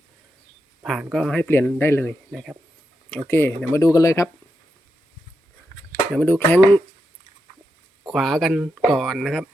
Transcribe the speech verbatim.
ผ่านก็ให้เปลี่ยนได้เลยนะครับโอเคเดี๋ยวมาดูกันเลยครับเดี๋ยวมาดูแข้งขวากันก่อนนะครับ